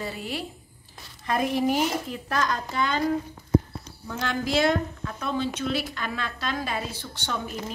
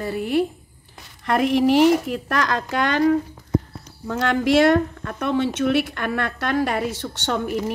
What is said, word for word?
Hari hari ini kita akan mengambil atau menculik anakan dari suksom ini.